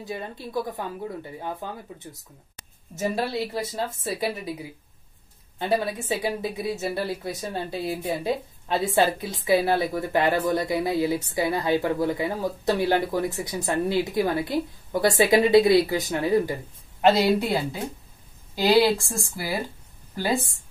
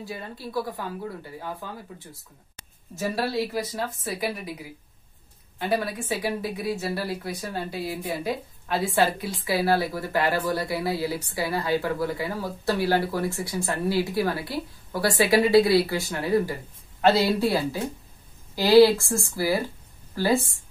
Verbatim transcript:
చేయడానికి ఇంకొక ఫామ్ కూడా ఉంటుంది. ఆ ఫామ్ ఇప్పుడు చూసుకుందాం. General equation of second degree అంటే మనకి సెకండ్ డిగ్రీ జనరల్ ఈక్వేషన్ అంటే ఏంటి అంటే అది సర్కిల్స్ కైనా లేకపోతే పారాబోలకైనా ఎలిప్స్ కైనా హైపర్బోలకైనా మొత్తం ఇలాంటి కోనిక్ సెక్షన్స్ అన్నిటికీ మనకి ఒక సెకండ్ డిగ్రీ ఈక్వేషన్ అనేది ఉంటుంది. అదేంటి అంటే ఏఎక్స్ స్క్వేర్ ప్లస్